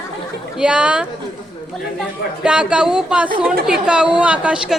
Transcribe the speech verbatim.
या टाकाऊ पासून टिकाऊ आकाश